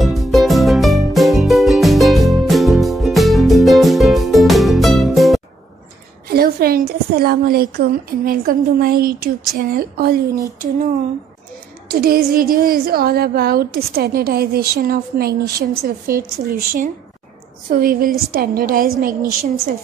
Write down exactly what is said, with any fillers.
Hello friends, Assalamualaikum and welcome to my YouTube channel All You Need to Know. Today's video is all about the standardization of magnesium sulfate solution. So we will standardize magnesium sulfate